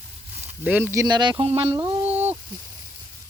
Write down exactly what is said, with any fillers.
เดินกินอะไรของมันลูก